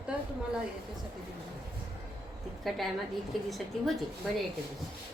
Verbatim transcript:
तर तुम्हाला याच्यासाठी दिलं तितक्या टायमात इतके दिवसात ती होती बरे एके दिवस